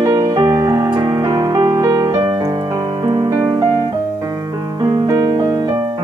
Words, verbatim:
(no speech)